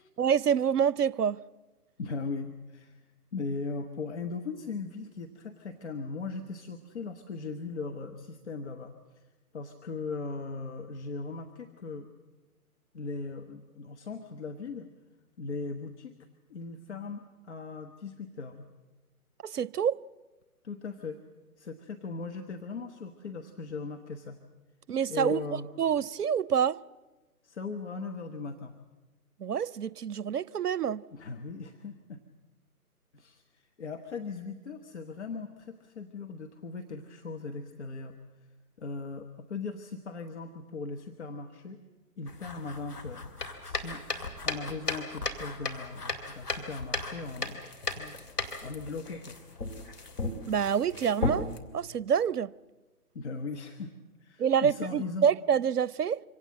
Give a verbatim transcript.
Ouais, c'est mouvementé, quoi. Ben oui. Mais euh, pour Eindhoven, c'est une ville qui est très très calme. Moi, j'étais surpris lorsque j'ai vu leur euh, système là-bas. Parce que euh, j'ai remarqué que les, euh, au centre de la ville, les boutiques, ils ferment à dix-huit heures. Ah, c'est tout? Tout à fait. C'est très tôt. Moi, j'étais vraiment surpris lorsque j'ai remarqué ça. Mais ça Et ouvre euh, tôt aussi ou pas? ça ouvre à neuf heures du matin. Ouais, c'est des petites journées quand même. Ben oui. Et après dix-huit heures, c'est vraiment très très dur de trouver quelque chose à l'extérieur. Euh, on peut dire si par exemple pour les supermarchés, ils ferment à vingt heures. Si on a besoin de quelque chose d'un d'un supermarché, on, on est bloqué, quoi. Bah oui, clairement. Oh, c'est dingue. Ben oui. Et la Ils sont, République ils ont, tchèque, t'as déjà fait?